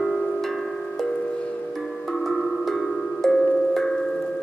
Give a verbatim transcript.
(no speech)